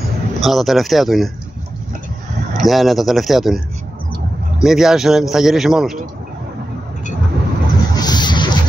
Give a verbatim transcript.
Α, τα τελευταία του είναι. Ναι, ναι, τα τελευταία του είναι. Μην βιάζεσαι, θα γυρίσει μόνος του.